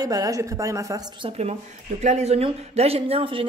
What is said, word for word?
Et bah là je vais préparer ma farce tout simplement. Donc là les oignons, là j'aime bien, en fait,